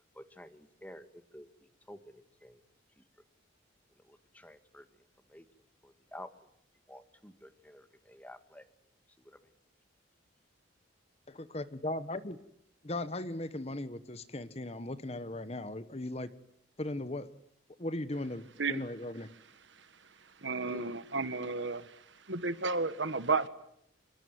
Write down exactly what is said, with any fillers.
or changing character because the token exchange is cheaper than it would to transfer the information or the output you want to your generative A I platform. See what I mean? A quick question, God. How you, God, how are you making money with this Cantina? I'm looking at it right now. Are, are you like putting the what? What are you doing to generate revenue? Uh, I'm a what they call it. I'm a bot.